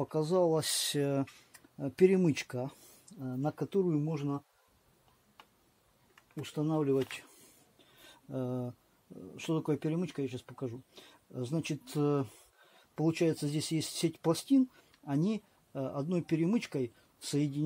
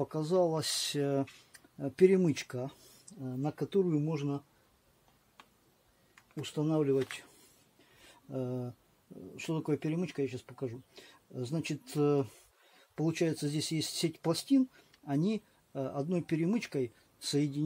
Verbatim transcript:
Оказалась перемычка, на которую можно устанавливать. Что такое перемычка, я сейчас покажу. Значит, получается, здесь есть сеть пластин, они одной перемычкой соединяют.